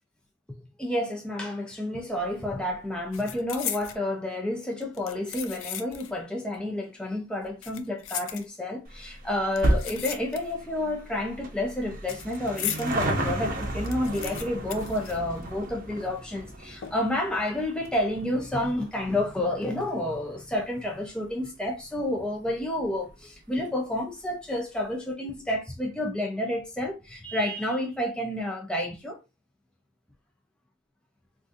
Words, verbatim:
Yes, yes, ma'am. I'm extremely sorry for that, ma'am. But you know what? Uh, there is such a policy whenever you purchase any electronic product from Flipkart itself. Uh, even even if you are trying to place a replacement or refund for the product, you cannot directly go for uh, both of these options. Uh, ma'am, I will be telling you some kind of uh, you know uh, certain troubleshooting steps. So, uh, will you will you perform such uh, troubleshooting steps with your blender itself right now? If I can uh, guide you.